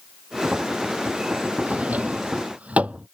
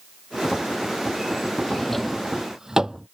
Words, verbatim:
(no speech)